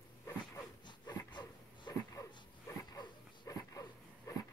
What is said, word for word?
(no speech)